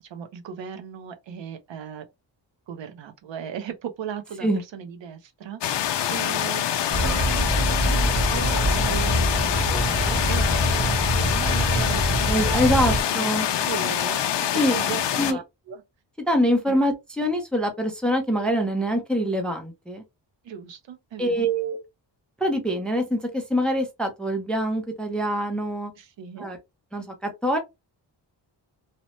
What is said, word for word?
Diciamo il governo è, ehm, governato, è è popolato da Sì. persone di destra e E esatto. Sì, ti ti danno informazioni sulla persona che magari non è neanche rilevante Giusto, è vero. ehm, però dipende, nel senso che se magari è stato il bianco italiano, Sì. ehm, non so, catto